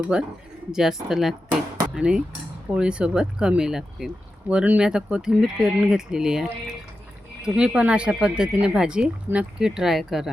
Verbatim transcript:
सोबत जास्त लागते आणि पोळीसोबत कमी लागते. वरून मी आता कोथिंबीर पेरून घेतलेली आहे. तुम्ही पण अशा पद्धतीने भाजी नक्की ट्राय करा.